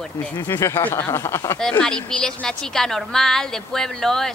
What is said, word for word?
fuerte. Entonces Maripili es una chica normal, de pueblo.